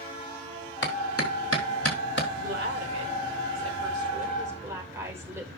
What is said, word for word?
Black. Is that first word? Is black eyes lip